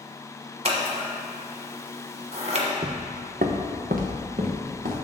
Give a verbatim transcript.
(no speech)